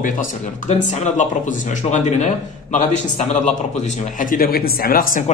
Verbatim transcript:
بيتاسيون. نقدر نستعمل هاد لا بروبوزيسيون. شنو غندير هنايا؟ ما غاديش نستعمل هاد لا بروبوزيسيون حيت الا بغيت نستعملها خصني